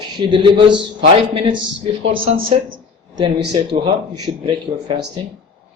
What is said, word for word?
she delivers five minutes before sunset, then we say to her, you should break your fasting